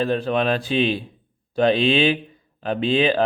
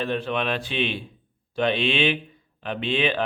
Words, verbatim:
દર્શાવવાના છે. તો આ એક, આ બે,